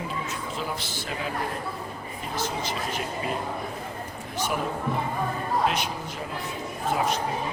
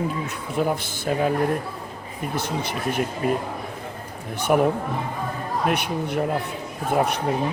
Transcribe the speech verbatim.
Fotoğraf severleri ilgisini çekecek bir salon. National Geographic fotoğrafçılarının